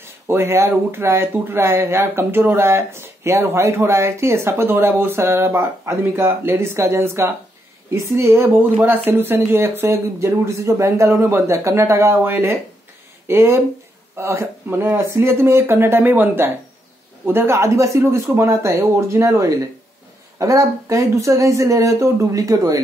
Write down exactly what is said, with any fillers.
वो हेयर उठ रहा है, टूट रहा है, हेयर कमजोर हो रहा है, हेयर व्हाइट हो रहा है, ठीक है, सफेद हो रहा है बहुत सारा आदमी का, लेडीज का, जेंट्स का। इसलिए ये बहुत बड़ा सोल्यूशन है जो एक सौ एक जड़ी बूटी से जो बेंगलोर में बनता है, कर्नाटका ऑयल है ये, मैंने असलियत में ये कर्नाटक में बनता है, उधर का आदिवासी लोग इसको बनाता है, वो ओरिजिनल ऑयल है। अगर आप कहीं दूसरे कहीं से ले रहे हो तो डुप्लीकेट ऑयल।